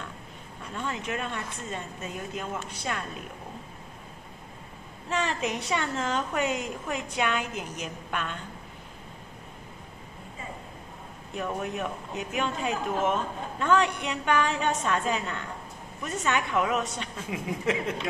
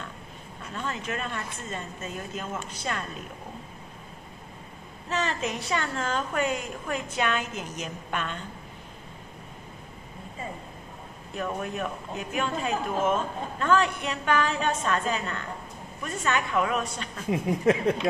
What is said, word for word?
然后你就让它自然的有点往下流。那等一下呢，会会加一点盐巴。有，我有，也不用太多。然后盐巴要撒在哪？不是撒在烤肉上。